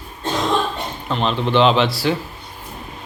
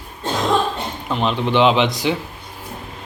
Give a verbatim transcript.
અમારે તો બધો આવાજ છે.